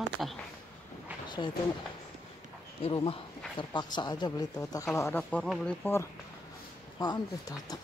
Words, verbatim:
Ah, saya itu di rumah terpaksa aja beli Toyota. Kalau ada Ford beli Ford. Apaan beli Toyota?